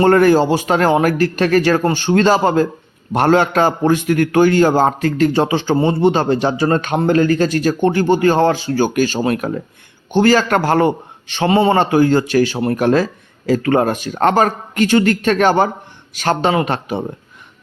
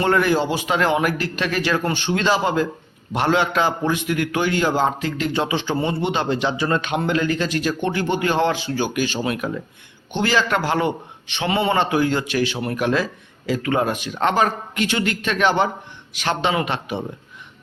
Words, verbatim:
মঙ্গলের এই অবস্থানে অনেক দিক থেকে যেরকম সুবিধা পাবে, ভালো একটা পরিস্থিতি তৈরি হবে, আর্থিক দিক যথেষ্ট মজবুত হবে, যার জন্য থাম্বনেলে লিখেছি যে কোটিপতি হওয়ার সুযোগ এই সময়কালে। খুবই একটা ভালো সম্ভাবনা তৈরি হচ্ছে এই সময়কালে এই তুলা রাশির। আবার কিছু দিক থেকে আবার সাবধানও থাকতে হবে।